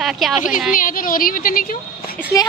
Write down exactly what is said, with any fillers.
क्या बना? इसने याद रो रही है, पता नहीं क्यों। इसने